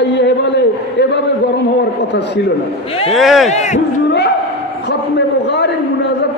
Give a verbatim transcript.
বলে এভাবে গরম হওয়ার কথা ছিল না। হুজুর খতমে বুখারীর মুনাজাত